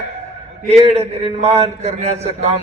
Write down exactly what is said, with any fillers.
तेढ निर्माण करण्याचं काम